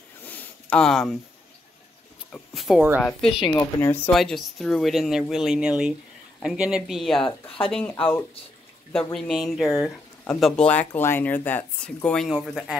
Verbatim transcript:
um, for uh, fishing openers, so I just threw it in there willy-nilly. I'm going to be uh, cutting out the remainder of the black liner that's going over the